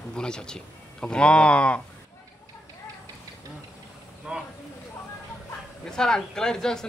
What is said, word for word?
不能小气。啊。No. Misalnya kalau di